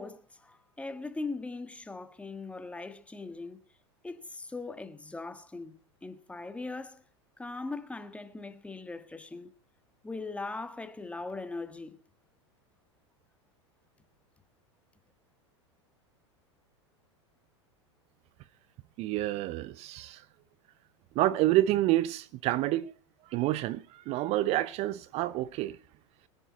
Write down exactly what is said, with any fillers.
posts, everything being shocking or life changing, it's so exhausting. In five years, calmer content may feel refreshing. We laugh at loud energy. Yes. Not everything needs dramatic emotion. Normal reactions are okay.